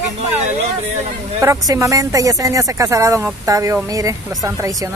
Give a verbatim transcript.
Que no es el hombre, es la mujer. Próximamente Yesenia se casará, don Octavio, mire, lo están traicionando.